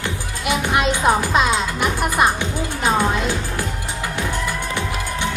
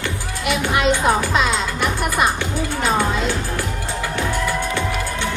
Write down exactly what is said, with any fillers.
เอ็ม ไอ สองแปด นัทศักดิ์ พุ่มน้อย